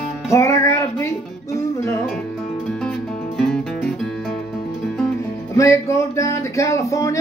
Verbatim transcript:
But I gotta be moving on. I may go down to California.